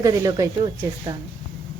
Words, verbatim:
గదిలోకి అయితే వచ్చేస్తాను.